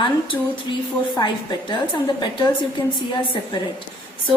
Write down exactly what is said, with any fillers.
one, two, three, four, five petals, and the petals you can see are separate. So